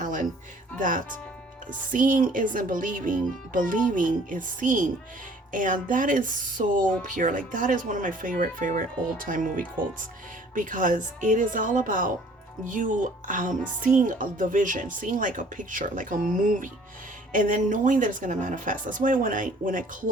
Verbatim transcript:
Alan, that seeing isn't believing, believing is seeing. And that is so pure. Like, that is one of my favorite, favorite old time movie quotes, because it is all about you um, seeing the vision, seeing like a picture, like a movie, and then knowing that it's going to manifest. That's why when I, when I close